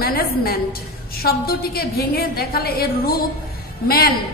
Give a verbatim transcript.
management শব্দটিকে ভেঙে দেখালে এর রূপ ম্যান